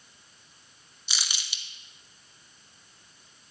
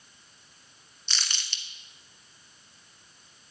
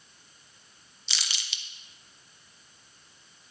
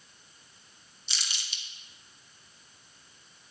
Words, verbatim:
(no speech)